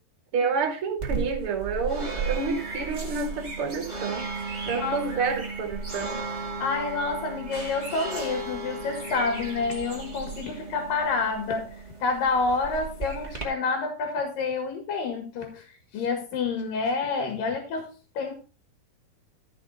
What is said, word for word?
Eu acho incrível, eu, eu me inspiro nessa disposição. Eu sou zero disposição. Ai, nossa amiga, eu sou mesmo, viu? Você sabe, né? Eu não consigo ficar parada. Cada hora, se eu não tiver nada para fazer, eu invento. E assim, é. E olha que eu tenho